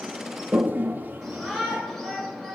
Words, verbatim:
(no speech)